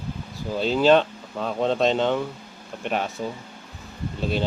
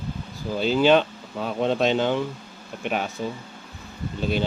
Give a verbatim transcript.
So ayun nga, nakakuha na tayo ng kapiraso. Ilagay na